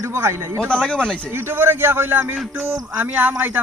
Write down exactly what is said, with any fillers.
YouTube খাইলা ও তার লাগে বানাইছে ইউটিউবরে গিয়া কইলা আমি ইউটিউব আমি আম খাইতাম